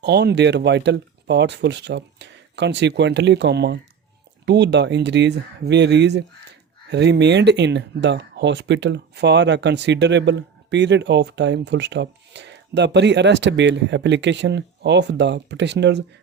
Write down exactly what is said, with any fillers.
on their vital parts full stop. Consequently, comma, to the injuries varies remained in the hospital for a considerable period of time full stop. The pre-arrest bail application of the petitioners